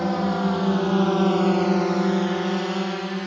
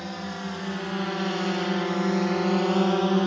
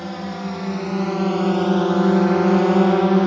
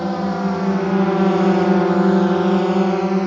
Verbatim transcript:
(no speech)